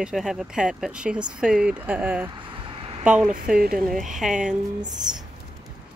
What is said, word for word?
to have a pet, but she has food, a bowl of food in her hands.